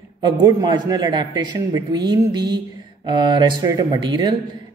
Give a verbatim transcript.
a good marginal adaptation between the uh, restorative material